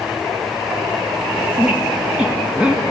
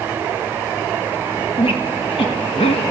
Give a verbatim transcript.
(no speech)